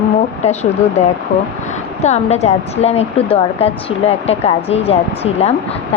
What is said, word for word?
মুখটা শুধু দেখো। তো আমরা যাচ্ছিলাম, একটু দরকার ছিল, একটা কাজেই যাচ্ছিলাম।